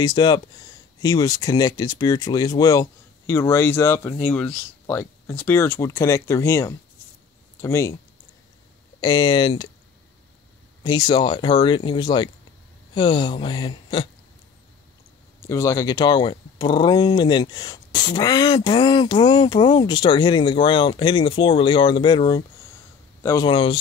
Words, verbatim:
raised up, he was connected spiritually as well. He would raise up and he was like, and spirits would connect through him to me. And he saw it, heard it, and he was like, oh man. It was like a guitar went boom, and then boom, boom, boom, boom, just started hitting the ground, hitting the floor really hard in the bedroom. That was when I was